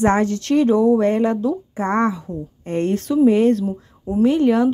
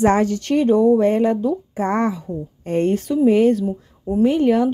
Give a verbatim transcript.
Zade tirou ela do carro. É isso mesmo, humilhando